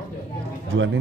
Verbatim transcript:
Juan